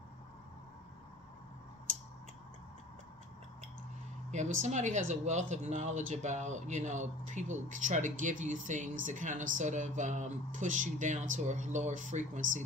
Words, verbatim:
Yeah, but somebody has a wealth of knowledge about, you know, people try to give you things that kind of sort of um, push you down to a lower frequency